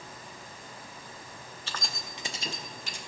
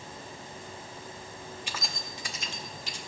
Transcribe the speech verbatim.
(no speech)